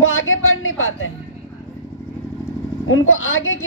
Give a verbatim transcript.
वो आगे पढ़ नहीं पाते हैं, उनको आगे की